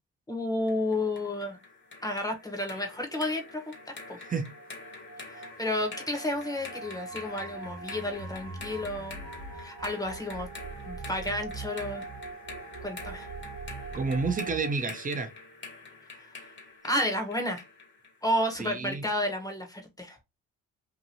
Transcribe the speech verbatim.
Uh, agarraste, pero lo mejor que podías preguntar, po. Pero, ¿qué clase de música querías? Así como algo movido, algo tranquilo, algo así como bacán, choro. Cuéntame. Como música de migajera. Ah, de las buenas. O sí. Supermercado de la Mon Laferte.